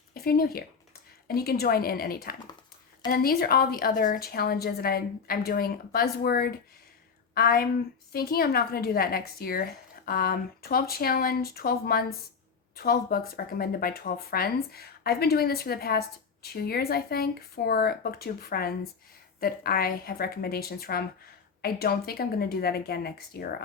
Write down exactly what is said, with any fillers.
if you're new here. And you can join in anytime. And then these are all the other challenges that I'm, I'm doing. Buzzword, I'm thinking I'm not going to do that next year. Um, twelve challenge, twelve months, twelve books recommended by twelve friends. I've been doing this for the past two years, I think, for BookTube friends that I have recommendations from. I don't think I'm going to do that again next year.